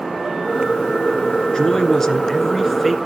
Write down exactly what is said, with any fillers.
Joy was in every fake